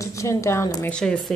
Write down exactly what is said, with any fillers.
Your chin down and make sure your face